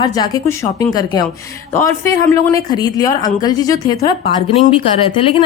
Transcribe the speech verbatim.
बाहर जाके कुछ शॉपिंग करके आऊँ। तो और फिर हम लोगों ने खरीद लिया और अंकल जी जो थे थोड़ा बार्गेनिंग भी कर रहे थे, लेकिन